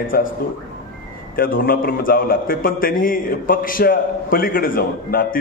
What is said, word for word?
असतो त्या धोरणाप्रमाणे जावं लागतं, पण त्यांनी पक्ष पलीकडे जाऊन नाती